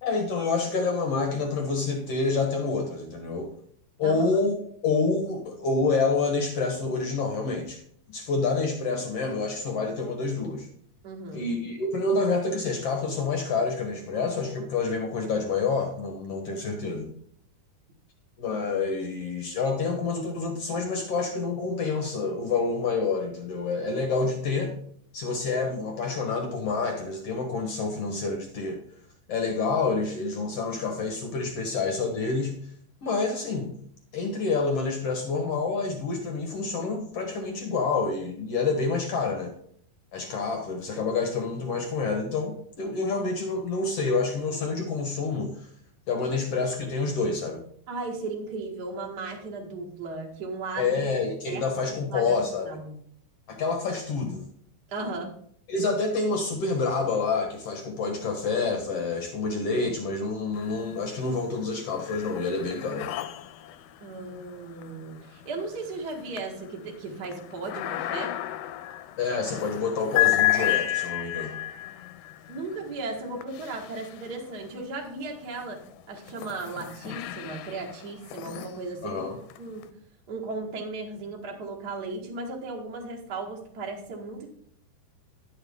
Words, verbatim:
É, então eu acho que ela é uma máquina para você ter já tendo outras, entendeu? Aham. Ou, ou, ou ela ou a Nespresso original, realmente. Se for da Nespresso mesmo, eu acho que só vale ter uma das duas. Uhum. E, e o problema da Veta é que assim, as cápsulas são mais caras que a Nespresso, acho que é porque elas vêm uma quantidade maior, não, não tenho certeza. Mas ela tem algumas outras opções, mas que eu acho que não compensa o valor maior, entendeu? É, é legal de ter, se você é um apaixonado por máquinas, tem uma condição financeira de ter. É legal, eles, eles lançaram uns cafés super especiais só deles, mas assim, entre ela e uma Nespresso normal, as duas pra mim funcionam praticamente igual, e, e ela é bem mais cara, né? As cápsulas, você acaba gastando muito mais com ela. Então, eu, eu realmente não, não sei, eu acho que meu sonho de consumo é uma Nespresso que tem os dois, sabe? Ai, seria incrível, uma máquina dupla, que um lado É, e que ainda faz com um lado pó, sabe? artesanal. Aquela que faz tudo. Aham. Eles até têm uma super braba lá, que faz com pó de café, fa- espuma de leite, mas não, não- acho que não vão todas as cápsulas não, e ela é bem cara. Hum, eu não sei se eu já vi essa que, te- que faz pó de café. É, você pode botar o pozinho direto, se eu não me engano. Nunca vi essa, vou procurar, parece interessante. Eu já vi aquela, acho que chama Latíssima, Creatíssima, alguma coisa assim, que é Aham. um, um containerzinho para colocar leite, mas eu tenho algumas ressalvas que parece ser muito